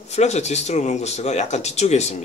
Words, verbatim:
플렉스 디스트로무스가 약간 뒤쪽에 있습니다.